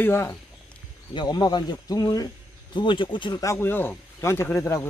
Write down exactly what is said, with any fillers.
저희가 이제 엄마가 이제 dum을 두 번째 꼬치를 따고요. 저한테 그러더라고요.